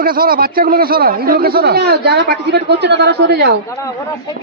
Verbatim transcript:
সরা বাচ্চাগুলোকে সরা এগুলোকে সরা যারা পার্টিসিপেট করছে না তারা সরে যাও।